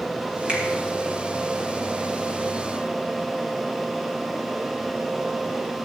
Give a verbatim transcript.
(no speech)